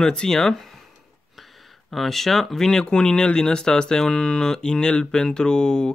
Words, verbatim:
bunăția. Așa, vine cu un inel din ăsta, asta e un inel pentru